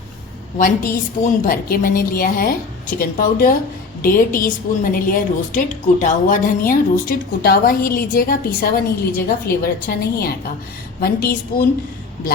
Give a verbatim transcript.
One teaspoon भर के मैंने लिया है चिकन पाउडर, डेढ़ टीस्पून मैंने लिया रोस्टेड कुटा हुआ धनिया। रोस्टेड कुटा हुआ ही लीजिएगा, पिसा हुआ नहीं लीजिएगा, फ्लेवर अच्छा नहीं आएगा। One teaspoon